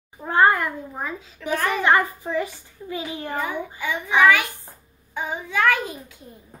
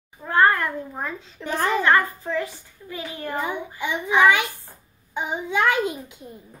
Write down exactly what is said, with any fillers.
Hi everyone, this Ryan. is our first video of, of, of Lion King.